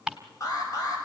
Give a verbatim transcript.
(no speech)